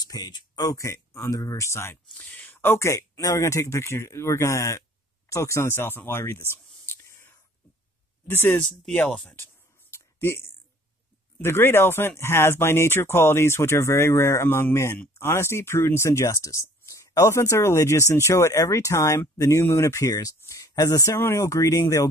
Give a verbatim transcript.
page. Okay, on the reverse side. Okay, now we're going to take a picture. We're going to focus on this elephant while I read this. This is the elephant. The, the great elephant has by nature qualities which are very rare among men. Honesty, prudence, and justice. Elephants are religious and show it every time the new moon appears. As a ceremonial greeting, they will